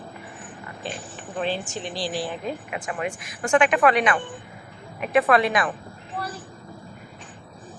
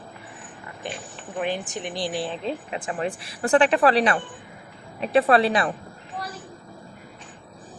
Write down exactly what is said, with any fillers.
ওকে, green chilli নিয়ে নেই আগে, কাঁচামরিচ। নুসরাত একটা ফলি নাও, একটা ফলি নাও।